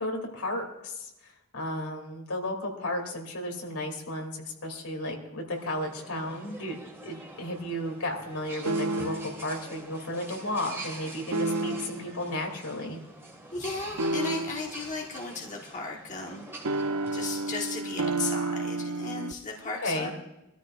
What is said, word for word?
go to the parks. Um, the local parks, I'm sure there's some nice ones, especially like with the college town. Do you, have you got familiar with like the local parks where you go for like a walk and maybe you can just meet some people naturally? Yeah, and I, I do like going to the park, um, just just to be outside. And the parks are Okay.